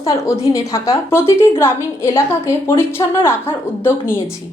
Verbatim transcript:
ব্যবস্থার অধীনে থাকা প্রতিটি গ্রামীণ এলাকাকে পরিচ্ছন্ন রাখার উদ্যোগ নিয়েছি।